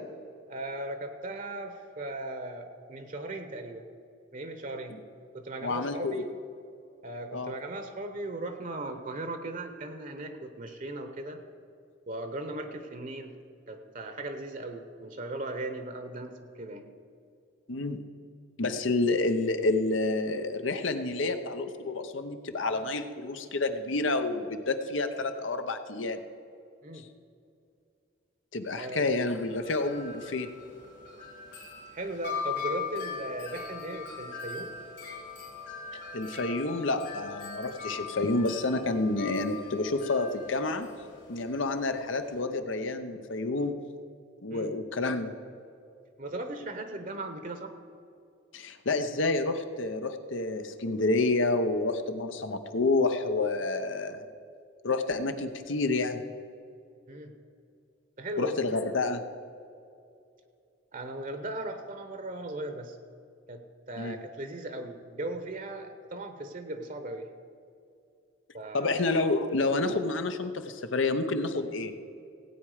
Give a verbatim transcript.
آه ركبتها في آه من شهرين تقريبا، من قيمة شهرين. كنت مع جماعة وعملتوا ايه؟ صحابي. آه كنت مع اه. جماعة صحابي ورحنا القاهرة كده، كان هناك وتمشينا وكده، وأجرنا مركب في النيل. كانت حاجة لذيذة قوي، ونشغلوا أغاني بقى ودانس وكده يعني. مم. بس ال ال ال الرحله النيليه بتاع الاقصر واسوان دي بتبقى على نايل كروز كده كبيره، وبتبات فيها ثلاث او اربع ايام. مم. تبقى حكايه يعني، آه بيبقى فيها اوبن بوفيه. حلو ده. طب جربت الرحلة اللي هي في الفيوم؟ الفيوم لا، آه، ما رحتش الفيوم، بس انا كان يعني كنت بشوفها في الجامعه بيعملوا عنها رحلات لوادي الريان والفيوم و- مم. والكلام ده. ما طلبتش رحلات للجامعة قبل كده صح؟ لا ازاي، رحت رحت اسكندريه ورحت مرسى مطروح ورحت اماكن كتير يعني، مم. ده حلو ورحت ده. الغردقه. انا الغردقه رحتها مره وانا صغير بس. كانت مم. كانت لذيذه قوي. الجو فيها طبعا في الصيف بيبقى صعب قوي. ف طب احنا لو لو هناخد معانا شنطه في السفريه ممكن ناخد ايه؟